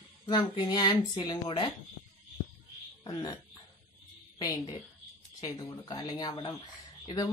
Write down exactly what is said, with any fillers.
നമുക്കിനി ആംസിലും കൂടെ ഒന്ന് പെയിന്റ് ചെയ്ത് കൊടുക്കാം. അല്ലെങ്കിൽ അവിടെ ഇത്